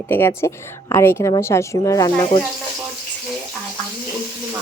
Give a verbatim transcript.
খেতে গেছে আর এখানে আমার শাশুড়ি মা রান্না করছে আর আমি এইখানে